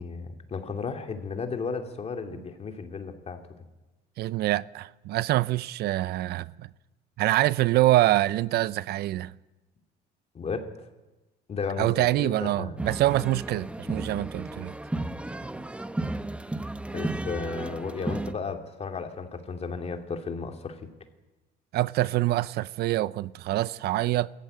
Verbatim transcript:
لما كان رايح عيد ميلاد الولد الصغير اللي بيحميه في الفيلا بتاعته دي. يا ابني لا اصلا مفيش آه، انا عارف اللي هو اللي انت قصدك عليه ده. بجد؟ ده او عملت تقريبا اه ال- بس هو ما اسموش كده، ما اسموش زي ما انت قلت دلوقتي. وب- يعني وانت بقى بتتفرج على افلام كرتون زمان، ايه اكتر فيلم اثر فيك؟ اكتر فيلم اثر فيا وكنت خلاص هعيط